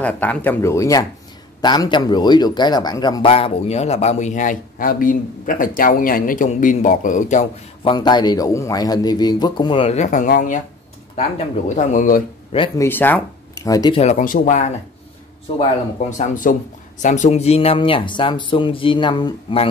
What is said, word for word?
là tám trăm rưỡi nha, tám trăm rưỡi được cái là bản RAM ba, bộ nhớ là ba mươi hai, ha, pin rất là trâu nha, nói chung pin bọt rồi ở trâu, vân tay đầy đủ, ngoại hình thì viền vức cũng là rất là ngon nha. Tám trăm rưỡi thôi mọi người. Redmi sáu. Rồi tiếp theo là con số ba này. Số ba là một con Samsung, Samsung G năm nha, Samsung G năm màn